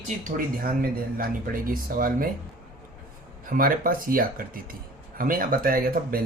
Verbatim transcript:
चीज़ थोड़ी ध्यान में लानी पड़ेगी इस सवाल में। हमारे पास ये आकृति थी, हमें यहाँ बताया गया था